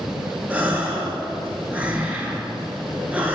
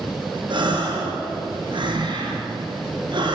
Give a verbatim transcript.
(no speech)